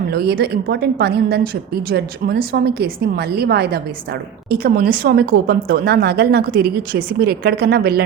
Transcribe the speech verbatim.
ఏదో ఇంపార్టెంట్ పని ఉందని చెప్పి జడ్జ్ మునుస్వామి కేసుని మళ్ళీ వాయిదా వేస్తాడు. ఇక మునుస్వామి కోపంతో నా నగలు నాకు తిరిగి ఇచ్చేసి మీరు ఎక్కడికన్నా వెళ్ళండి